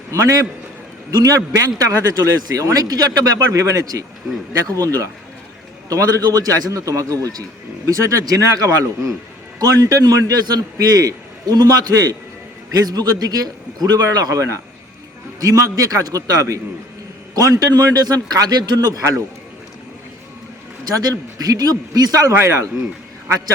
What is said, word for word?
মানে দুনিয়ার ব্যাংক তার হাতে চলে এসেছে, অনেক কিছু একটা ব্যাপার ভেবে নিচ্ছে। দেখো বন্ধুরা, তোমাদেরকেও বলছি, আছেন না তোমাকেও বলছি, বিষয়টা জেনে রাখা ভালো। কন্টেন্ট মনিটাইজেশন পেয়ে উন্মাদ হয়ে ফেসবুকের দিকে ঘুরে বেড়ানো হবে না, দিমাগ দিয়ে কাজ করতে হবে। কন্টেন্ট মনিটাইজেশন কাদের জন্য ভালো? যাদের ভিডিও বিশাল ভাইরাল। আচ্ছা,